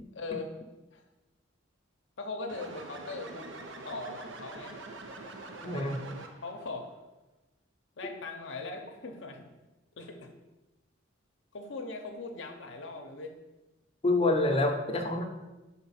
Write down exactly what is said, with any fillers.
เออพระโคก็เดินไปเคาน์เตอร์ต่อเขาเขาบอกแลกตังค์หน่อยแลกหน่อยเขาพูดเนี้ยเขาพูดย้ำหลายรอบเลยพูดวนเลยแล้วจะเขา